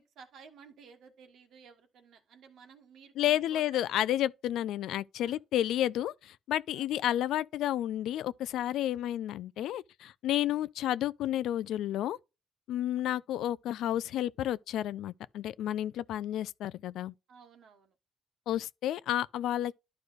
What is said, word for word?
సహాయం అంటే ఏదో తెలీదు ఎవరికన్నా అంటే మనం మీరు లేదు. లేదు. పంచుకోవట్లేదు. అదే జెప్తున్నా నేను. యాక్చువల్లీ తెలియదు. బట్ ఇది ఓకే. అలవాటుగా ఉండి ఒకసారి ఏమైందంటే, నేను చదువుకునే రోజుల్లో హ్మ్, నాకు ఒక హౌస్ హెల్పర్ వచ్చారనమాట. అంటే మన ఇంట్లో పని జేస్తారు కదా! అవునవును. వస్తే ఆహ్, వాళ్ళకి